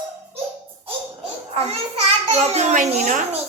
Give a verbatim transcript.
Robin main ni no.